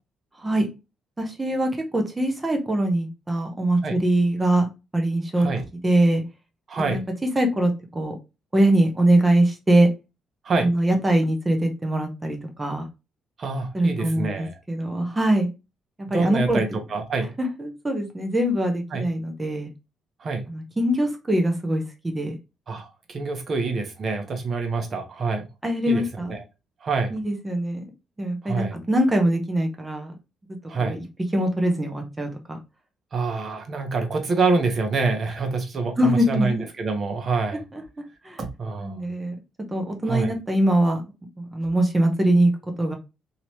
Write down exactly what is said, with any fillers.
はい。私は結構小さい頃に行ったおはい。祭りがやっぱり印象はい。的で、で、やっはい。ぱ小さい頃ってこう、親にお願いして、はい。あの、屋台に連れてってもらったりとかああ、するいいでと思うんですすね。けど、はい。やっぱりどんな屋あの頃って、台とかはい。そうですね、全部はではい。きないので、はい。あの、金魚すくいがすごい好きで。あ、金魚すくいいいですね。私もやりました。はい。あ、やいいりました？ですよね。はい。いいですよね。でもやっぱりなんかはい。何回もできないから、ずっとこはい。ういっぴきも取れずに終わっちゃうとか。ああ、なんかあれコツがあるんですよね。私ちょっとそうあんま知らないんでですね。すけども、はい。なんあで、ちょっと大あ、人にはい。なった今は、もあの、もし祭りに行くことが